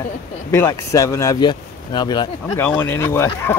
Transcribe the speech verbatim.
Be like seven of you, and I'll be like, I'm going anyway.